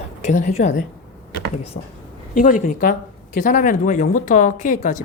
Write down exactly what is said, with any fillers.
계산해줘야 돼. 알겠어? 이거지. 그러니까 계산하면 누가 영부터 K까지